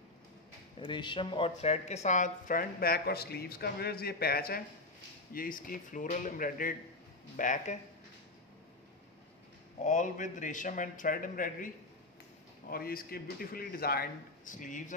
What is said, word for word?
रेशम और थ्रेड के साथ फ्रंट बैक और स्लीव्स का व्यूअर्स ये पैच है। ये इसकी फ्लोरल एम्ब्रॉयडर्ड बैक है, ऑल विद रेशम एंड थ्रेड एम्ब्रॉयडरी। और ये इसके ब्यूटीफुली डिज़ाइंड स्लीव्स हैं।